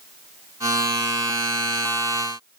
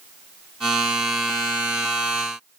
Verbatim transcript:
(no speech)